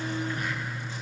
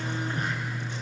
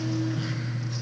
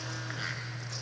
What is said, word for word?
(no speech)